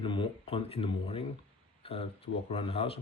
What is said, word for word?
in the, mo on, in the morning uh, to walk around the house.